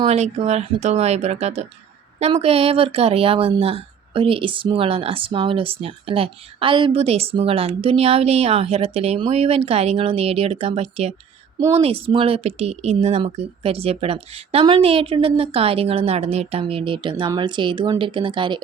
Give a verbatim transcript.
അസ്സലാമു വറഹ്മത്തുള്ളാഹി വബറകാതുഹു. നമുക്ക് ഏവർക്കും അറിയാവുന്ന ഒരു ഇസ്മുകളാണ് അസ്മാഉൽ ഹുസ്ന അല്ലേ. അത്ഭുത ഇസ്മുകളാണ്. ദുനിയാവിലെയും ആഖിറത്തിലെയും മുഴുവൻ കാര്യങ്ങളും നേടിയെടുക്കാൻ പറ്റിയ മൂന്ന് ഇസ്മുകളെ പറ്റി ഇന്ന് നമുക്ക് പരിചയപ്പെടാം. നമ്മൾ നേരിടുന്ന കാര്യങ്ങൾ നടന്നു കിട്ടാൻ വേണ്ടിയിട്ട്, നമ്മൾ ചെയ്തുകൊണ്ടിരിക്കുന്ന കാര്യം